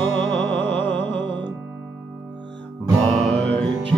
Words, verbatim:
My